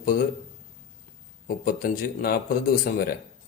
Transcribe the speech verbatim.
മുപ്പത് മുപ്പത്തഞ്ച് നാൽപ്പത് ദിവസം വരെ